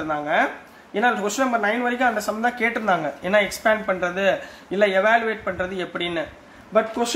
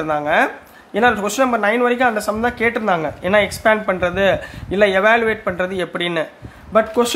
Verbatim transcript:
இருந்தாங்க. ஏன்னா question number nine வரைக்கும் அந்த சம் தான் கேட்டிருந்தாங்க, ஏன்னா எக்ஸ்பேண்ட் பண்ணுறது இல்லை எவாலுவேட் பண்ணுறது எப்படின்னு. But question